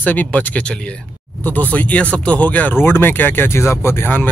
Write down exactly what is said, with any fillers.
से भी बच के चलिए। तो दोस्तों ये सब तो हो गया रोड में क्या क्या चीज आपको ध्यान में